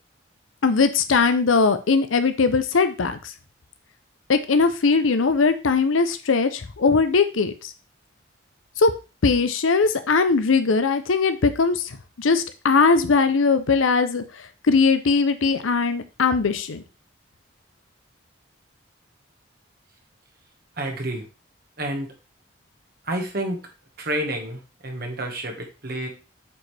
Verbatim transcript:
withstand the inevitable setbacks. Like in a field, you know, where timeless stretch over decades. So patience and rigor, I think it becomes just as valuable as creativity and ambition. I agree. And I think training and mentorship it play